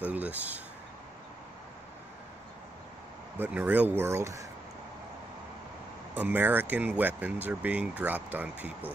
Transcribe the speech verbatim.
fool us. But in the real world, American weapons are being dropped on people.